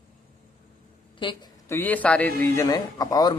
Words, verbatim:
ठीक, तो ये सारे रीजन है। अब और